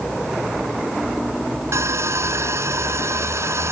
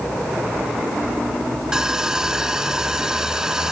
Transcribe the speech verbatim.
(no speech)